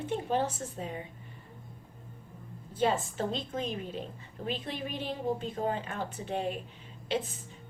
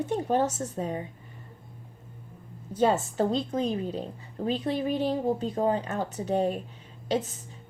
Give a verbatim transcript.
I think, what else is there? Yes, the weekly reading. The weekly reading will be going out today. It's